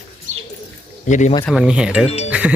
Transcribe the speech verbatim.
อย่าดีมากถ้ามันมีแห่เด้อ